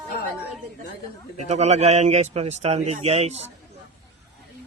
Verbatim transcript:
Ito kalagayan guys, pag stranded guys.